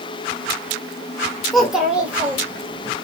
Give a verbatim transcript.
That's the reason.